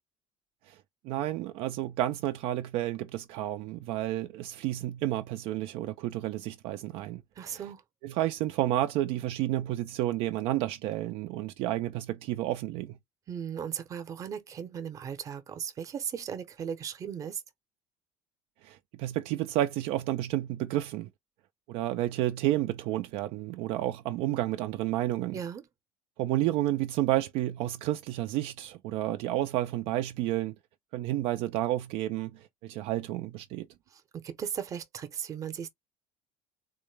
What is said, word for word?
Nein, also ganz neutrale Quellen gibt es kaum, weil es fließen immer persönliche oder kulturelle Sichtweisen ein. Ach so. Hilfreich sind Formate, die verschiedene Positionen nebeneinander stellen und die eigene Perspektive offenlegen. Hm, und sag mal, woran erkennt man im Alltag, aus welcher Sicht eine Quelle geschrieben ist? Die Perspektive zeigt sich oft an bestimmten Begriffen oder welche Themen betont werden oder auch am Umgang mit anderen Meinungen. Ja. Formulierungen wie zum Beispiel aus christlicher Sicht oder die Auswahl von Beispielen können Hinweise darauf geben, welche Haltung besteht. Und gibt es da vielleicht Tricks, wie man sich